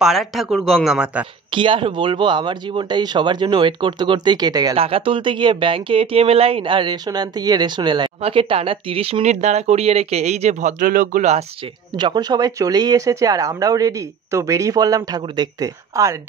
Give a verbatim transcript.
পাড়ার ঠাকুর গঙ্গা মাতা। কি আর বলবো, আমার জীবনটাই সবার জন্য ওয়েট করতে করতেই কেটে গেল। টাকা তুলতে গিয়ে ব্যাংকে এটিএম এ লাইন, আর রেশন আনতে গিয়ে রেশনে লাইন। আমাকে টানা তিরিশ মিনিট দাঁড়া করিয়ে রেখে এই যে ভদ্রলোকগুলো আসছে, যখন সবাই চলেই এসেছে আর আমরাও রেডি, তো বেরিয়ে পড়লাম ঠাকুর দেখতে। আর